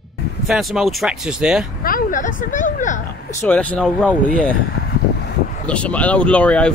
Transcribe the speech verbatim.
Found some old tractors there. Roller, that's a roller. Oh, sorry, that's an old roller, yeah. I've got some an old lorry over